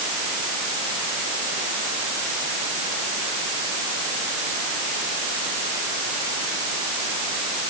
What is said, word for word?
(no speech)